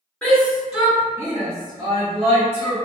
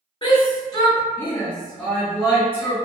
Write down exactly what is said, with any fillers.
Mister Penis, I'd like to